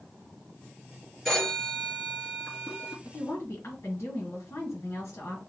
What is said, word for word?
If you want to be up and doing, we'll find something else to offer.